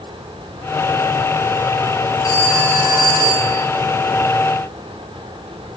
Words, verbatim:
(no speech)